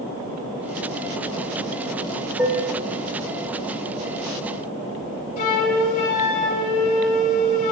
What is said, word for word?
(no speech)